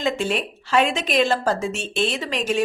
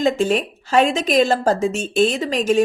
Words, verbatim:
കേരളത്തിലെ ഹരിത കേരളം പദ്ധതി ഏതു മേഖലയിൽ